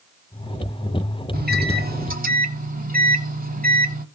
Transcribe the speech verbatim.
(no speech)